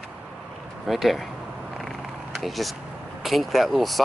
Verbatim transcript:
Right there. You just kink that little socket.